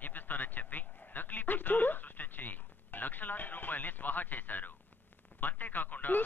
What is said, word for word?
దీపిస్తానని చెప్పి నకిలీ పత్రాలను సృష్టించి లక్షలాది రూపాయల్ని స్వాహా చేశారు. అంతేకాకుండా